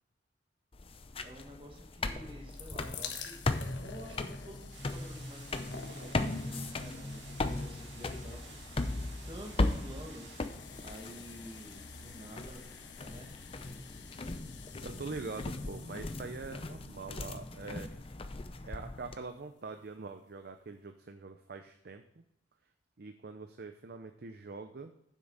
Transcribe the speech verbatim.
É um negócio que, sei lá, eu acho que é uma das outras coisas mais tantos anos aí do nada, né? Eu tô ligado, pô, mas isso aí é normal lá. É, é aquela vontade anual de jogar aquele jogo que você não joga faz tempo. E quando você finalmente joga,